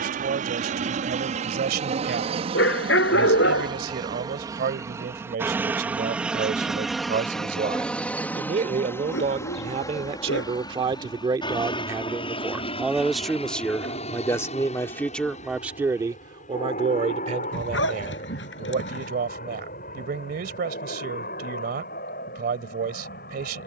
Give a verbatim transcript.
towards us to becoming possession of cattle. In his eagerness, he had almost parted with the information which he now proposed to make the cause of his life. Immediately, a little dog inhabiting that chamber replied to the great dog inhabiting the court. "All that is true, monsieur. My destiny, my future, my obscurity, or my glory depend upon that man. But what do you draw from that?" "You bring news for us, monsieur, do you not?" replied the voice, patient